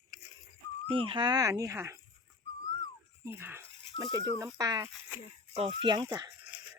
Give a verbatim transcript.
นี่ค่ะนี่ค่ะนี่ค่ะมันจะอยู่น้ำปลาก่อเฟียงจ้ะ